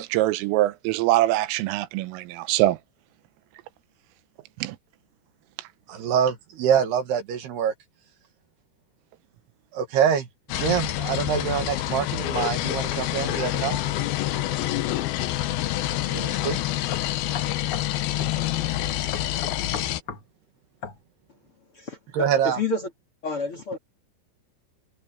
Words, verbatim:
Jersey, where there's a lot of action happening right now. So I love, yeah, I love that vision work. Okay, Jim, I don't know if you're on next marketing line. You want to jump in? Do you have enough? Go ahead, Al. If he doesn't, I just want